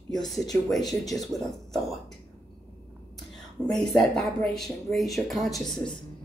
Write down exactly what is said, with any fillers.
your situation just with a thought. Raise that vibration. Raise your consciousness.